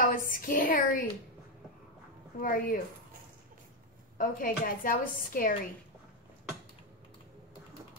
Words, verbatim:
That was scary. Who are you? Okay, guys, that was scary.